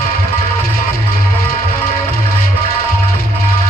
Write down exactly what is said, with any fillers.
(no speech)